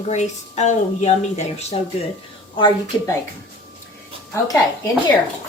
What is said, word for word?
grease. Oh, yummy. They are so good. Or you could bake them. Okay, in here,